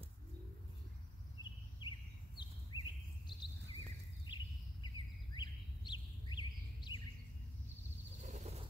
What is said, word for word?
(no speech)